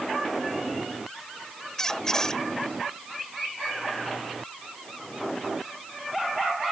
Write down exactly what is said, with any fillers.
(no speech)